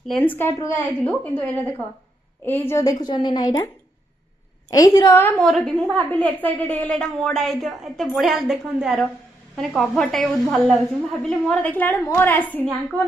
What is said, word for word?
lens card रू जाइलु किंतु एटा देखो ए जो देखुचंदी ना एटा एइथिर मोर भी मु भाबिली एक्साइटेड हेले एटा मोड आइथो एते बढ़िया देखंदे यार माने कभर टाइ बहुत भल लागुछ मु भाबिली मोर देखला मोर आसीनी आंको